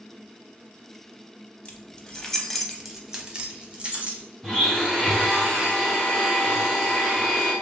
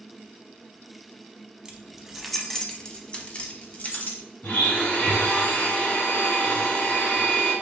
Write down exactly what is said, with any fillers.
(no speech)